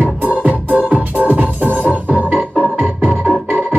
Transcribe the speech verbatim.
(no speech)